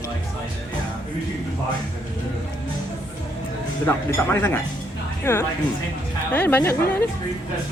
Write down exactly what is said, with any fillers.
Sedap, dia tak manis sangat. Ya. Hmm. Eh, banyak gula ni.